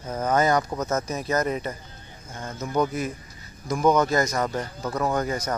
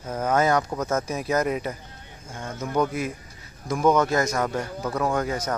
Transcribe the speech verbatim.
आए आपको बताते हैं क्या रेट है दुम्बों की, दुम्बों का क्या हिसाब है, बकरों का क्या हिसाब